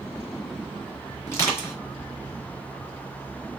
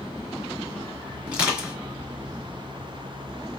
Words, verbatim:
(no speech)